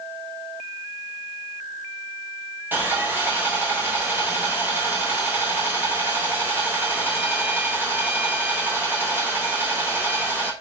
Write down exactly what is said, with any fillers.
(no speech)